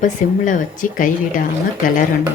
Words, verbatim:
இப்போ சிம்மில் வச்சு கைவிடாமல் கிளறணும்.